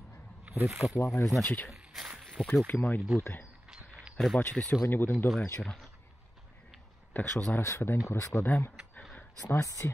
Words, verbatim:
Рибка плаває, значить покльовки мають бути. Рибачити сьогодні будемо до вечора. Так що зараз швиденько розкладемо снастці.